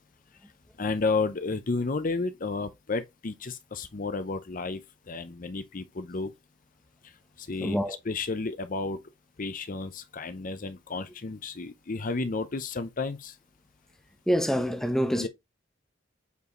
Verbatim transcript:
And uh, d- do you know, David? Uh, pet teaches us more about life than many people do. See, Wow. especially about patience, kindness, and constancy. Have you noticed sometimes? Yes, I've, I've noticed.